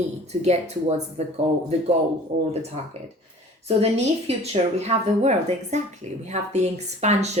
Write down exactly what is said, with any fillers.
to get towards the goal, the goal or the target. So the near future, we have the world, exactly. We have the expansion